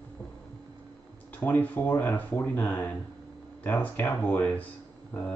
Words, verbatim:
twenty-four out of forty-nine. Dallas Cowboys. Uh,